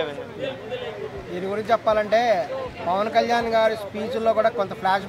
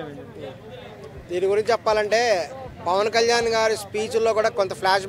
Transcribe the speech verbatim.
దీని గురించి చెప్పాలంటే పవన్ కళ్యాణ్ గారి స్పీచ్ల్లో కూడా కొంత ఫ్లాష్